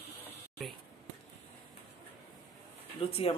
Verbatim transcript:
Lutia